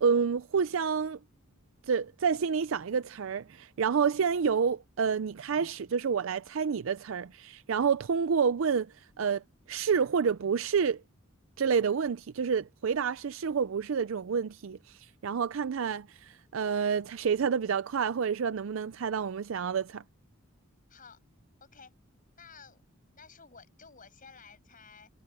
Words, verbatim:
嗯，互相这在心里想一个词儿，然后先由呃你开始，就是我来猜你的词儿，然后通过问呃是或者不是之类的问题，就是回答是是或不是的这种问题，然后看看呃猜谁猜的比较快，或者说能不能猜到我们想要的词儿。好，OK，那那是我就我先来猜，